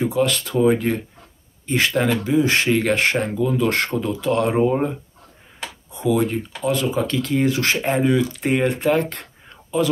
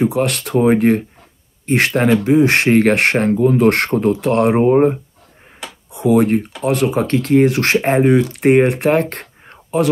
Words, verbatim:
azt, hogy Isten bőségesen gondoskodott arról, hogy azok, akik Jézus előtt éltek,